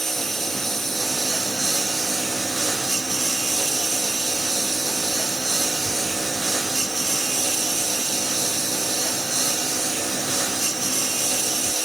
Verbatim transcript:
(no speech)